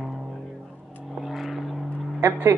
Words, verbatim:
Empty.